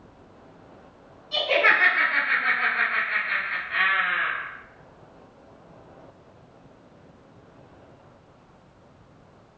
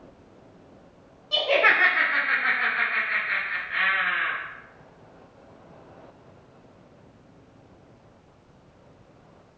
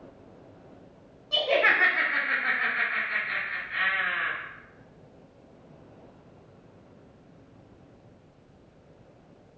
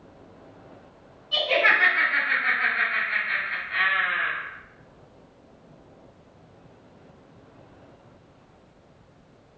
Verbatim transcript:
(no speech)